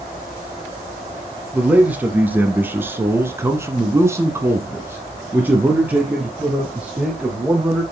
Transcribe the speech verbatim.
The latest of these ambitious souls comes from the Wilson Coal Pits, which have undertaken to put up the stink of one hundred